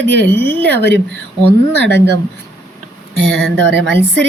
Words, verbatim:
എല്ലാവരും ഒന്നടങ്കം എന്താ പറയുക മത്സരി